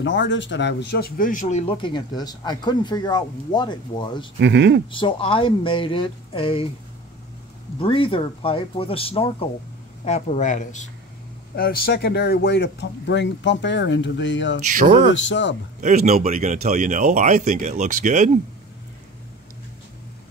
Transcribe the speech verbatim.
an artist, and I was just visually looking at this. I couldn't figure out what it was, mm-hmm. so I made it a breather pipe with a snorkel apparatus. A secondary way to pump, bring pump air into the, uh, sure. into the sub. There's nobody going to tell you no. I think it looks good.